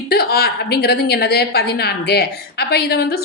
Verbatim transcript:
Into R அப்படிங்கிறது இங்கே என்னது பதினான்கு. அப்போ இதை வந்து